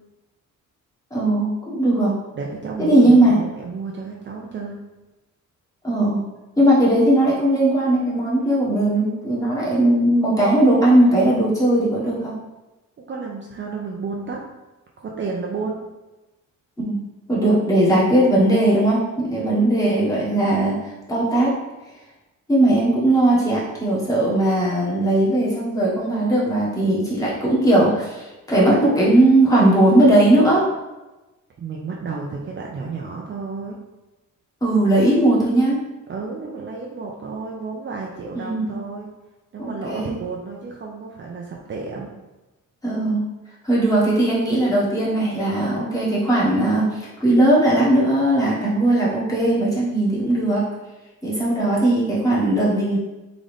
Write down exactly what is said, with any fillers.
Ờ, cũng được. để các cháu Thế thì nghỉ nhưng mà để mẹ mua cho các cháu chơi. ờ nhưng mà cái đấy thì nó lại không liên quan đến cái món kia của mình, thì nó lại một cái là đồ ăn, một cái là đồ chơi thì có được không? Cũng có làm sao đâu, mình buôn tất, có tiền là buôn. Ừ. Thôi được, để giải quyết vấn đề đúng không? Những cái vấn đề gọi là to tát. Nhưng mà em cũng lo chị ạ, kiểu sợ mà lấy về xong rồi không bán được mà thì chị lại cũng kiểu phải mất một cái khoản vốn vào đấy nữa. Thì mình bắt đầu từ cái đoạn nhỏ nhỏ thôi. Ừ, lấy ít một thôi nhá. Ừ, thì mình lấy ít một thôi, vốn vài triệu Ừ, đồng thôi. Nếu mà ok. lỗ thì buồn thôi chứ không có phải là sập tiệm. Ừ. Thôi được, thế thì em nghĩ là đầu tiên này là ok, cái khoản uh, quy lớp là lát nữa là cán đuôi là ok, và trăm nghìn thì cũng được. Thì sau đó thì cái khoản đợt mình